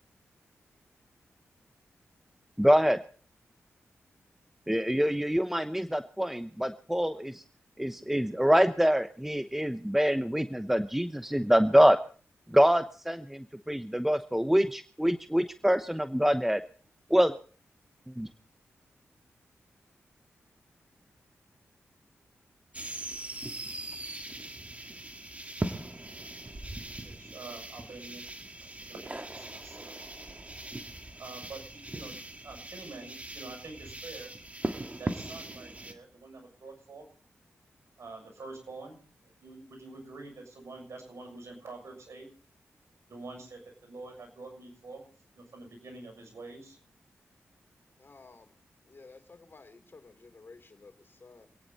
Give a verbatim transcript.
Go ahead. You, you, you might miss that point, but Paul is, is, is right there. He is bearing witness that Jesus is that God. God sent him to preach the gospel. Which, which, which person of Godhead? Well, Uh, the firstborn, you, would you agree that's the one? That's the one who's in Proverbs eight. The one said that the Lord had brought me forth, you know, from the beginning of His ways. Um, yeah, that's talking about eternal generation of the Son.